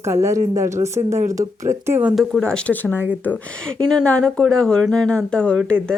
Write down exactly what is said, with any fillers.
ಕಲರಿಂದ ಡ್ರೆಸ್ಸಿಂದ ಹಿಡಿದು ಪ್ರತಿಯೊಂದು ಕೂಡ ಅಷ್ಟು ಚೆನ್ನಾಗಿತ್ತು. ಇನ್ನು ನಾನು ಕೂಡ ಹೊರಡೋಣ ಅಂತ ಹೊರಟಿದ್ದೆ.